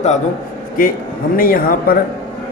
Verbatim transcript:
बता दूं कि हमने यहाँ पर